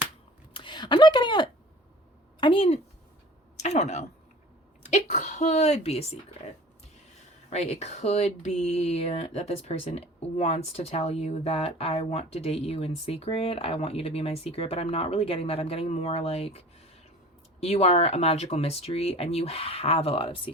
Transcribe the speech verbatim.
I'm not getting a, I mean, I don't know. It could be a secret, right? It could be that this person wants to tell you that I want to date you in secret. I want you to be my secret, but I'm not really getting that. I'm getting more like you are a magical mystery and you have a lot of secrets.